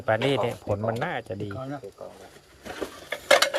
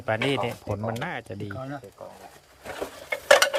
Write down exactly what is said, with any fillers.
ปลานี่เนี่ยผลมันน่าจะดี